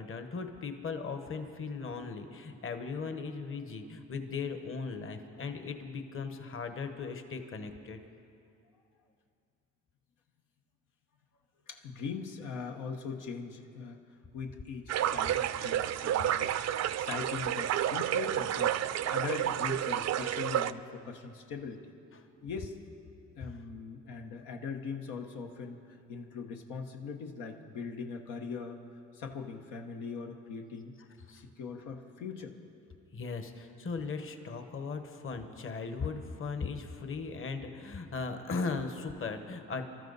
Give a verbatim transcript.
Adulthood, people often feel lonely. Everyone is busy with their own life, and it becomes harder to stay connected. Dreams uh, also change uh, with each childhood feels uh, exciting and expensive, but adult dreams are special and focused on stability. Yes, um, and adult dreams also often include responsibilities like building a career, supporting family, or creating secure for future. Yes, so let's talk about fun. Childhood fun is free and uh, super. A